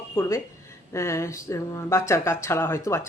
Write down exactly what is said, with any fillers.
করবে বাচ্চার কাজ ছাড়া হয়তো বাচ্চা